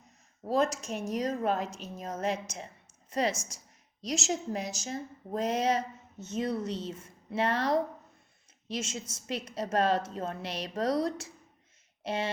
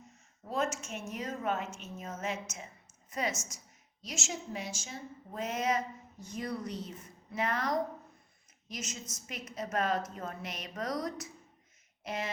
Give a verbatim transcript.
What can you write in your letter? First, you should mention where you live. Now, you should speak about your neighborhood and